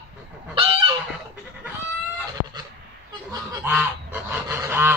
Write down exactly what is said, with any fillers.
(no speech)